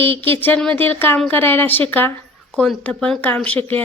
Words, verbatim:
किचनमधील काम करायला शिका. कोणतं पण काम शिकल्या